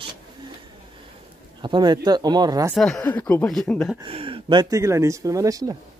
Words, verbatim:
Apa bu yerda omon rasa ko'p ekanda. Bu yerdagilarni ish bilmana shular.